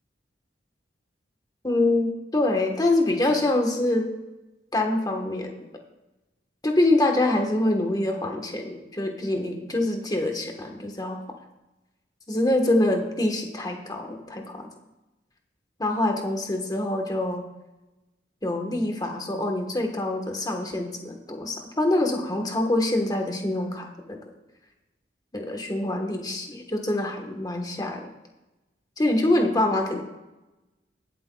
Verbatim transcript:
嗯，对，但是比较像是单方面的，就毕竟大家还是会努力的还钱，就毕竟你就是借了钱啊，你就是要还，只是那真的利息太高了，太夸张。那后来从此之后就有立法说，哦，你最高的上限只能多少？不然那个时候好像超过现在的信用卡的那个那个循环利息，就真的还蛮吓人的。就你去问你爸妈，可能